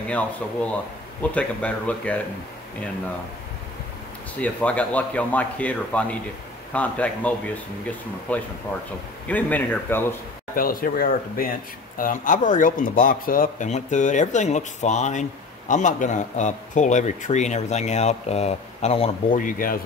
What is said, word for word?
else, so we'll uh, we'll take a better look at it and, and uh, see if I got lucky on my kit or if I need to contact Mobius and get some replacement parts. So give me a minute here, fellas. Fellas, here we are at the bench. Um, I've already opened the box up and went through it. Everything looks fine. I'm not going to uh, pull every tree and everything out. Uh, I don't want to bore you guys